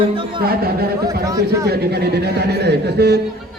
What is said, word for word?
सात हजाराचं पारितोषिक या ठिकाणी देण्यात आलेलं आहे. तसेच